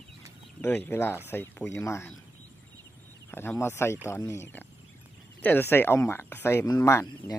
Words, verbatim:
เลยเวลาใส่ปุ๋ยมาถ้าทำมาใส่ตอนนี้ก็จะใส่เอาหมากใส่มันมันเนี่ย